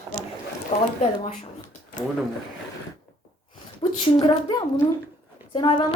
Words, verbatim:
Galip geldi maşallah. O ne bu? Bu çıngıraklı ya bunun. Sen hayvanlar